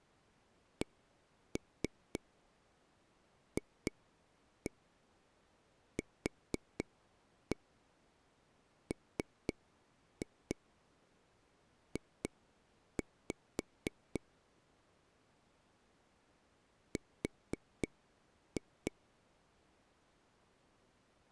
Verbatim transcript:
(no speech)